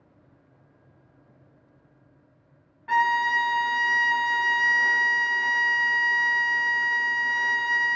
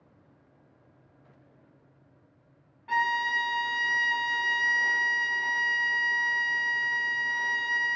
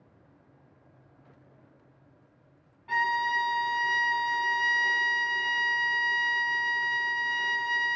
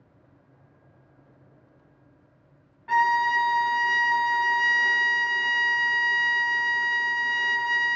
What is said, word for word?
(no speech)